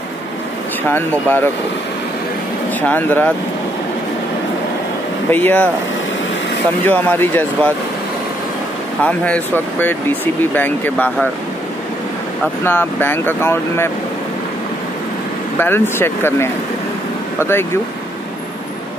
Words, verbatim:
चांद मुबारक हो, चांद रात भैया समझो हमारी जज्बात। हम हैं इस वक्त पे डीसीबी बैंक के बाहर, अपना बैंक अकाउंट में बैलेंस चेक करने आए थे। पता है क्यों?